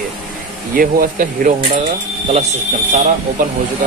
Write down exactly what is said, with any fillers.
ये हुआ इसका हीरो होंडा का क्लच सिस्टम, सारा ओपन हो चुका है।